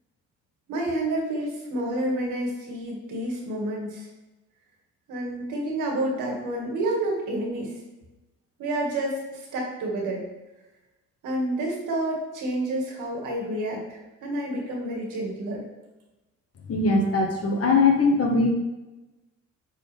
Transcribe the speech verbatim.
My anger feels smaller when I see these moments. And thinking about that one, we are not enemies. We are just stuck together. And this thought changes how I react and I become very gentler. Yes, that's true. And I think for me,